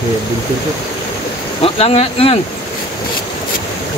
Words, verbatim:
Iya, bentuknya. Mak, langan, langan.